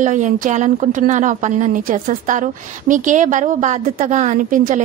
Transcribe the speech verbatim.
ఏం చేయాలనుకుంటున్నారో ఆ పనులన్నీ చేసేస్తారు. మీకు ఏ బరువు బాధ్యతగా అనిపించలేదు.